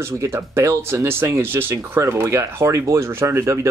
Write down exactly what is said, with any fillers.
We get the belts, and this thing is just incredible. We got Hardy Boys return to W W E.